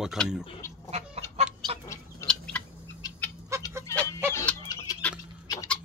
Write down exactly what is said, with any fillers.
Bakan yok.